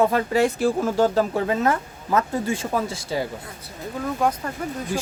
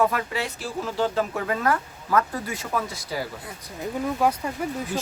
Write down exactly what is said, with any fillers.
Offer price, কেউ কোনো দরদাম করবেন না, মাত্র দুইশো পঞ্চাশ টাকা করে। আচ্ছা, এগুলোর গজ থাকবে দুইশো